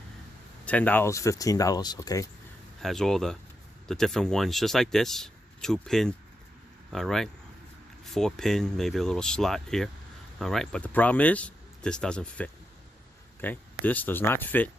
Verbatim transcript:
ten dollars, fifteen dollars, okay? Has all the, the different ones just like this. Two pin, all right? Four pin, maybe a little slot here, all right? But the problem is, this doesn't fit, okay? This does not fit